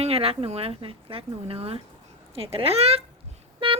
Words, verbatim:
ไงรักหนูนะรักหนูเนาะแต่ก็รักน้